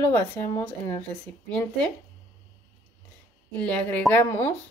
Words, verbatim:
Lo vaciamos en el recipiente y le agregamos